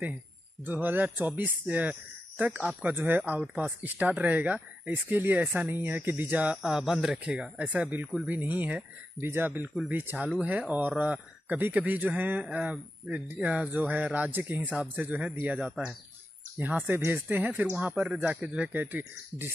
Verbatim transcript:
सकते हैं दो हज़ार चौबीस तक आपका जो है आउट पास स्टार्ट रहेगा। इसके लिए ऐसा नहीं है कि वीज़ा बंद रखेगा, ऐसा बिल्कुल भी नहीं है। वीज़ा बिल्कुल भी चालू है और कभी कभी जो है जो है राज्य के हिसाब से जो है दिया जाता है। यहाँ से भेजते हैं, फिर वहाँ पर जाके जो है कैटेगरी